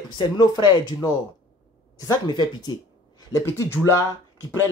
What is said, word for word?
C'est nos frères du Nord. C'est ça qui me fait pitié. Les petits djoulas qui prennent